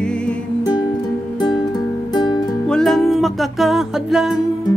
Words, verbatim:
Walang makakahadlang